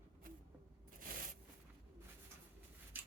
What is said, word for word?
(no speech)